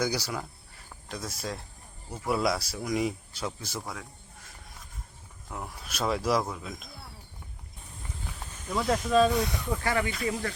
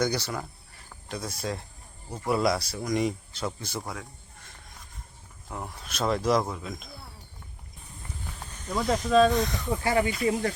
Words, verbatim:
কিছু না, এটাতে সে উপরওয়ালা আছে, উনি সব কিছু করেন। তো সবাই দোয়া করবেন।